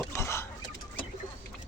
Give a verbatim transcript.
Hoppala.